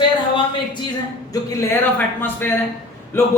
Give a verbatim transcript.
Atmosphere हवा में एक चीज है जो कि लेयर ऑफ एटमॉस्फेयर है। लोग